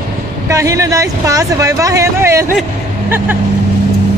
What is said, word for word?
Carrinho dá espaço, vai varrendo ele.